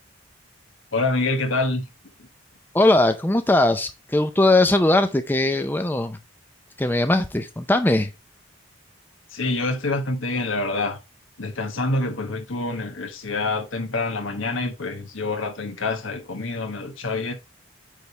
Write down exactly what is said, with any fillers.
Hola Miguel, ¿qué tal? Hola, ¿cómo estás? Qué gusto de saludarte, qué bueno que me llamaste. Contame. Sí, yo estoy bastante bien, la verdad. Descansando que pues hoy tuve universidad temprano en la mañana y pues llevo rato en casa, he comido, me he duchado bien.